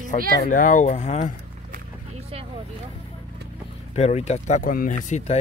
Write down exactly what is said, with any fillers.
faltarle agua, ajá. Y se jodió. Pero ahorita está cuando necesita.